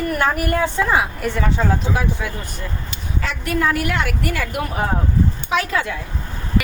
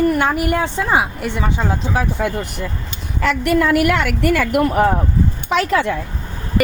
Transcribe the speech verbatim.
না নিলে আসছে না, এই যে মাশাআল্লাহ থোকায় থোকায় ধরছে। একদিন না নিলে আরেকদিন একদম পাইকা যায়।